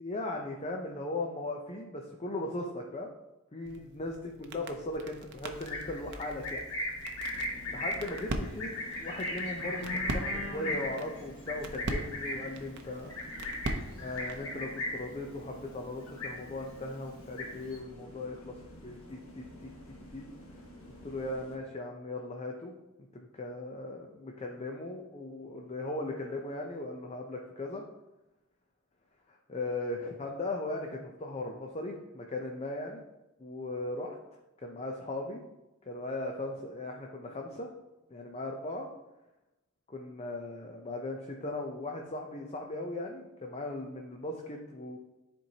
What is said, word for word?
يعني فاهم اللي هو ما واقفين بس كله باصص لك، فاهم؟ في الناس دي كلها باصه لك، انت تحس ان انت اللي حالك يعني. لحد ما جيت مشيت واحد منهم برضه صاحبي شويه واعرفه وبتاع وكلمني وقال لي انت آه يعني انت لو كنت رضيت وحبيت على راسك الموضوع انتهى ومش عارف ايه والموضوع يخلص تيك تيك تيك تيك تيك. قلت له يا ماشي يا عم يلا هاته، انت مكلمه واللي هو اللي كلمه يعني وقال له هقابلك في كذا آه عند قهوه يعني كانت مفتوحه ورا البصري مكان ما يعني. ورحت كان معايا اصحابي، كانوا معايا خمسه يعني احنا كنا خمسه يعني معايا اربعه. كنا بعدها مشيت انا وواحد صاحبي صاحبي قوي يعني كان معايا من الباسكت و